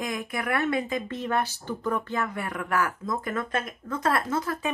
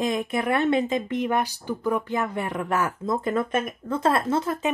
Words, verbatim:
eh, que realmente vivas tu propia verdad, ¿no? Que no, te, no, tra no tratemos